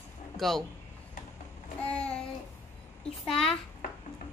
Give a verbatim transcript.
Go. Uh, isa.